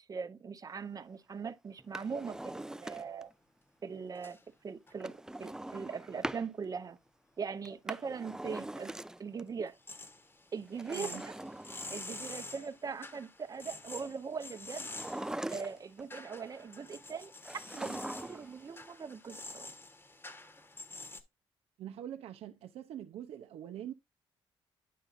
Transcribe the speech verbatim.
مش عم مش عمّال مش معمومة في ال في ال في ال في ال في ال في الأفلام كلّها، يعني مثلًا في ال الجزيرة، الجزيرة الجزيرة الفيلم بتاع أحمد السقا ده هو اللي هو اللي بجد آآ الجزء الأولاني الجزء التاني أحلى بكتير مليون مرّة من الجزء الأول. أنا هاقول لِك عشان أساسًا الجزء الأولاني